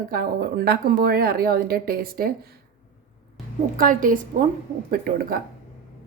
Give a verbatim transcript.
ഉണ്ടാക്കുമ്പോഴേ അറിയാം അതിൻ്റെ ടേസ്റ്റ്. മുക്കാൽ ടീസ്പൂൺ ഉപ്പിട്ട് കൊടുക്കുക.